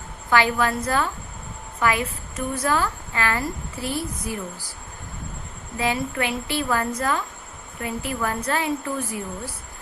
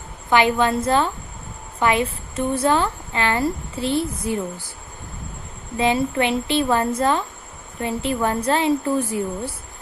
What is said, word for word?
five ones are, five twos are, and three zeros. Then twenty ones are, twenty ones are and two zeros.